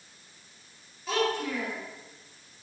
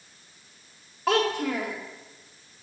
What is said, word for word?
Enter.